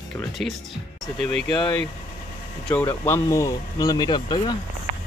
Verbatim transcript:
Give it a test. So there we go. Drilled it one more millimeter bigger.